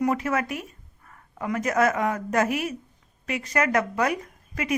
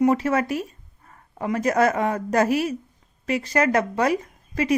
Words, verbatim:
मोठी वाटी म्हणजे दहीपेक्षा डब्बल पिठी